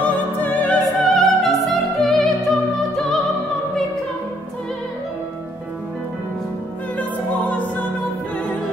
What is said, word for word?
(no speech)